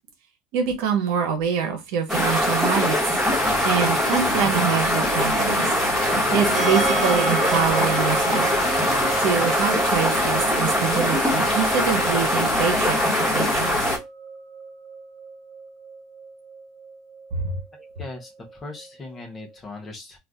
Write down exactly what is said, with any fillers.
You become more aware of your financial habits and can plan ahead with confidence. It's basically empowering yourself to have choices instead of instead of living paycheck to paycheck. I guess the first thing I need to understand